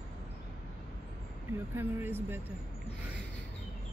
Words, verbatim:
Your camera is better.